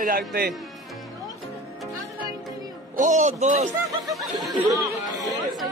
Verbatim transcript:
जागते ओ दोस्त